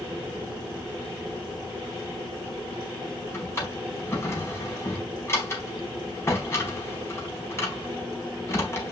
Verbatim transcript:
(no speech)